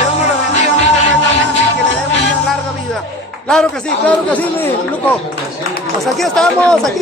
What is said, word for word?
Dios me lo bendiga mucho, que le dé mucha larga vida. Claro que sí, claro que sí, mi Luco. Pues aquí estamos, aquí.